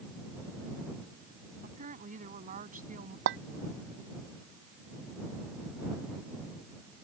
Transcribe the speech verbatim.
Apparently there were large-scale